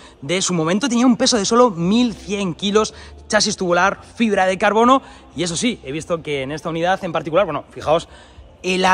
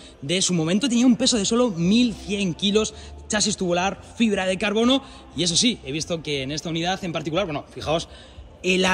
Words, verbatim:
de su momento tenía un peso de solo mil cien kilos, chasis tubular, fibra de carbono, y eso sí, he visto que en esta unidad en particular, bueno, fijaos, el